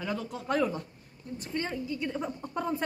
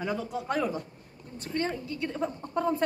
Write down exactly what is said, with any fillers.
انا ذوق قيوده. تقدر فرهم